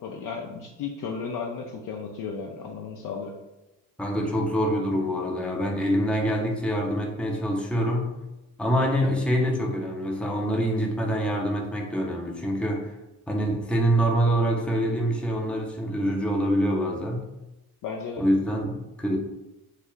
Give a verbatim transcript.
Tabii yani ciddi körlerin halini çok iyi anlatıyor yani anlamanı sağlıyor. Kanka çok zor bir durum bu arada ya. Ben elimden geldikçe yardım etmeye çalışıyorum. Ama hani şey de çok önemli. Mesela onları incitmeden yardım etmek de önemli. Çünkü hani senin normal olarak söylediğin bir şey onlar için üzücü olabiliyor bazen. Bence O de. yüzden kı-